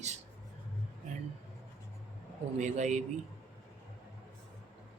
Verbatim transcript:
and omega A B